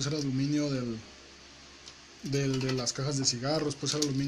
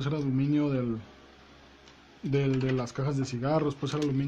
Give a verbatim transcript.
el aluminio del, del, de las cajas de cigarros, puede ser aluminio